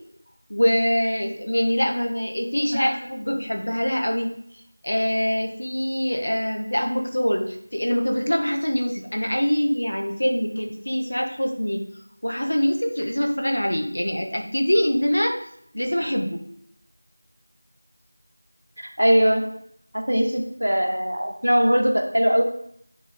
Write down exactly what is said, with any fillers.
ويعني لأ ما ما في إشاعات حُب بيحبها لها أوي، آآ في آآ لأ هُم كتار، في لمّا كانت بتطلع مع حسن يوسف، أنا أي يعني فيلم كان فيه سعاد حسني وحسن يوسف لازم أتفرّج عليه، يعني اتأكدي إن أنا لازم أحبه. أيوه، حسن يوسف أفلامه برضه كانت حلوة أوي.